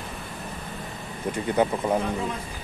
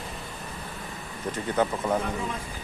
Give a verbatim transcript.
Jadi kita bakalan